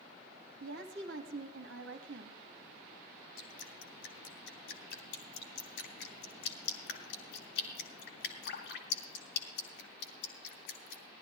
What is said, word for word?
Yes, he likes me and I like him.